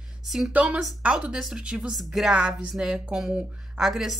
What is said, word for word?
Sintomas autodestrutivos graves, né? Como agressão